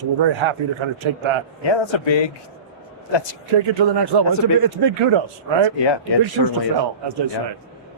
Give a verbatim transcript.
So we're very happy to kind of take that. Yeah, that's a big, that's take it to the next level. It's a, a big, big, it's big kudos, right? Yeah, big shoes to fill, as they yeah. say.